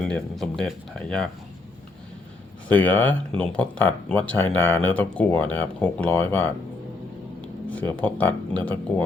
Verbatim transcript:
เหรียญสมเด็จหายากเสือหลวงพ่อตัดวัดชายนาเนื้อตะกั่วนะครับหกร้อยบาทเสือพ่อตัดเนื้อตะกั่ว